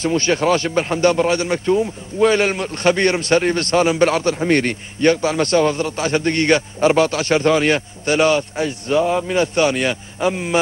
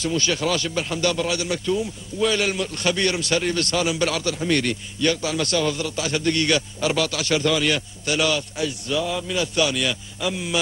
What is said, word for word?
سمو الشيخ راشد بن حمدان بن رائد المكتوم، ويل الخبير مسري بن سالم بالعرض الحميري، يقطع المسافة في ثلاثة عشر دقيقة أربعة عشر ثانية ثلاث أجزاء من الثانية. أما